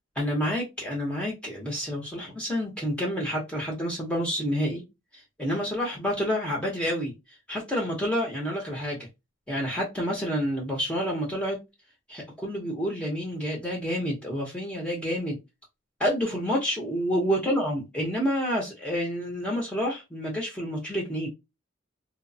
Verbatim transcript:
أنا معاك، أنا معاك، بس لو صلاح مثلًا كان كمّل حتى لحد مثلًا بقى نُص النهائي، إنما صلاح بقى طلع بدري أوي، حتى لمّا طلع يعني أقول لك على حاجة، يعني حتى مثلًا برشلونة لمّا طلعت ح كلّه بيقول لامين جا ده جامد، رافينيا ده جامد، أدّوا في الماتش و وطلعوا، إنما ص إنما صلاح ما جاش في الماتشين الاتنين.